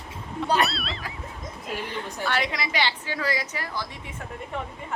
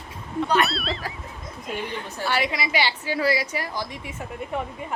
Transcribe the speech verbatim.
আর এখানে একটা অ্যাক্সিডেন্ট হয়ে গেছে অদিতির সাথে, দেখে অদিতি